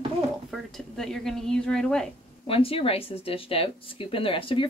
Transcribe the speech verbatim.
bowl for t that you're going to use right away. Once your rice is dished out, scoop in the rest of your